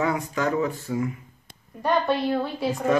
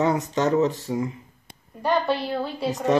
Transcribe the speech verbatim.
Da, în Star Wars. Da, păi uite, Star